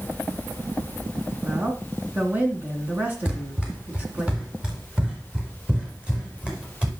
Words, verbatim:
Well, the wind then, the rest of you, explain.